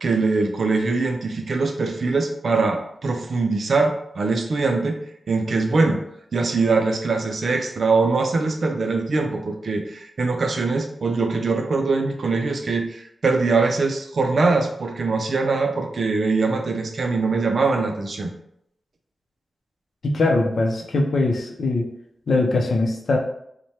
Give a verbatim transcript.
que le- el colegio identifique los perfiles para profundizar al estudiante en qué es bueno y así darles clases extra o no hacerles perder el tiempo, porque en ocasiones, o lo que yo recuerdo de mi colegio es que perdía a veces jornadas porque no hacía nada, porque veía materias que a mí no me llamaban la atención. Y claro, lo que pasa es que pues eh, la educación está